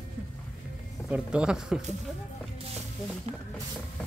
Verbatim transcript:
Cortó.